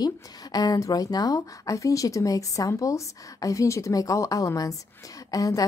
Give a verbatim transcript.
And right now I finished to make samples. I finished to make all elements, and I